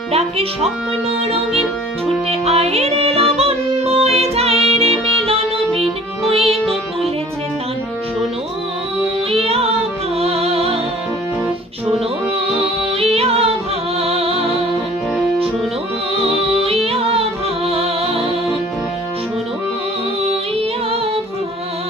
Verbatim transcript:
ডাকে স্বপ্ন রঙিন ছুটে আয় রে লগন বয়ে যায় রে মিলন বিন ওই তো তুলেছে তান শোনো শোনো শোনো